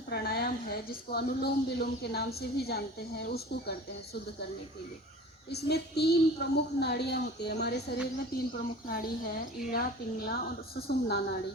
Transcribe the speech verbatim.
प्राणायाम है जिसको अनुलोम विलोम के नाम से भी जानते हैं, उसको करते हैं शुद्ध करने के लिए। इसमें तीन प्रमुख नाड़ियाँ होती है। हमारे शरीर में तीन प्रमुख नाड़ी है, ईड़ा, पिंगला और सुषुम्ना नाड़ी।